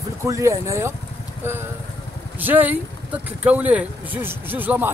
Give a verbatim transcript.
في الكليه هنايا جاي تتلقاو ليه جوج جوج